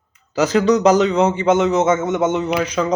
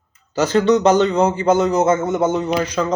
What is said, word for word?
তো আজকে তুমি বাল্যবিবাহ কি, বাল্যবিবাহ কাকে বলে, বাল্যবিবাহের সংজ্ঞা